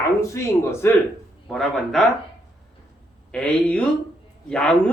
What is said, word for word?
양수인 것을 뭐라고 한다? A의 양의